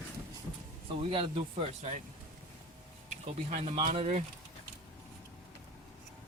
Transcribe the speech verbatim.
So we gotta do first, right? Go behind the monitor.